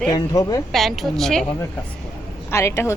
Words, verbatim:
pant হবে, pant হচ্ছে আর এটা